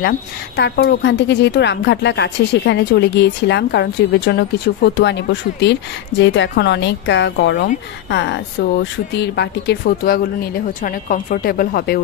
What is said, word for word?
তারপর ওখান থেকে যেহেতু রামঘাটলা কাছে সেখানে চলে গিয়েছিলাম, কারণ ট্রিপের জন্য কিছু ফতুয়া নেব সুতির, যেহেতু এখন অনেক গরম। সো সুতির বাটিকের ফতুয়াগুলো নিলে হচ্ছে অনেক কমফোর্টেবল হবে।